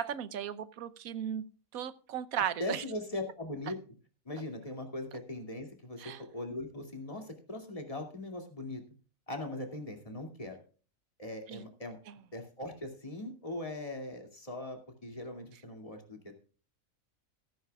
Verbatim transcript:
Exatamente, aí eu vou para o que tudo contrário, né. Até se você achar bonito, imagina, tem uma coisa que é tendência que você fa olhou e falou assim: "Nossa, que troço legal, que negócio bonito". "Ah não, mas é tendência, não quero". É é uma é um É. é forte assim ou é só porque geralmente você não gosta do que é